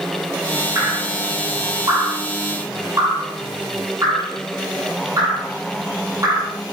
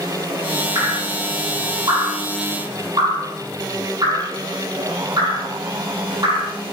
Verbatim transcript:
(no speech)